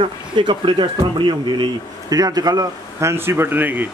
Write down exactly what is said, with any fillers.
ਇਹ ਕੱਪੜੇ ਤਾਂ ਇਸ ਤਰ੍ਹਾਂ ਬਣੀਆਂ ਹੁੰਦੀਆਂ ਨੇ ਜੀ, ਜਿਹੜੇ ਅੱਜ ਕੱਲ੍ਹ ਫੈਂਸੀ ਬੈੱਡ ਨੇਗੇ।